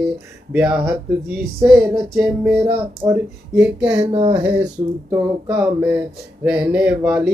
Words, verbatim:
ब्याह तुझी से रचे मेरा और ये कहना है सूतों का मैं रहने वाली